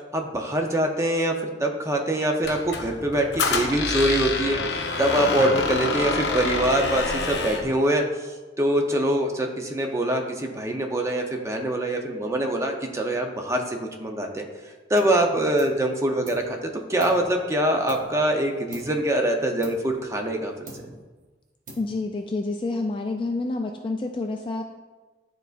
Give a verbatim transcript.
आप बाहर जाते हैं या फिर तब खाते हैं या फिर आपको घर पे बैठ के क्रेविंग्स हो रही होती है, तब आप ऑर्डर कर लेते हैं या फिर परिवारवासी सब बैठे हुए हैं, तो चलो सब किसी ने बोला, किसी भाई ने बोला या फिर बहन ने बोला या फिर मम्मा ने बोला कि चलो यार बाहर से कुछ मँगाते हैं, तब आप अ, जंक फूड वगैरह खाते हैं। तो क्या मतलब क्या आपका एक रीज़न क्या रहता है जंक फूड खाने का फिर से? जी, देखिए जैसे हमारे घर में ना बचपन से थोड़ा-सा